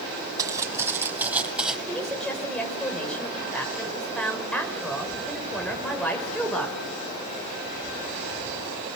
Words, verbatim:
Can you suggest any explanation of the fact that it was found, after all, in the corner of my wife's toolbox?